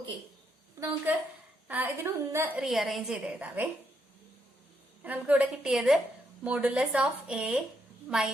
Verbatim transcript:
Okay, നമുക്ക് ഇതിനൊന്ന് rearrange ചെയ്ത് എഴുതാവേ. നമുക്ക് ഇവിടെ കിട്ടിയത് മോഡുലസ് ഓഫ് എ